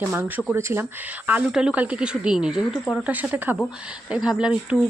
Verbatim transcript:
মাংস করেছিলাম, আলু টালু কালকে কিছু দিইনি, যেহেতু পরোটার সাথে খাবো তাই ভাবলাম একটু